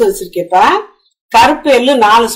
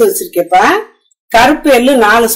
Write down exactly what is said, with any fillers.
வச்சிருக்கப்பா. கருப்பு எள்ளு நாலு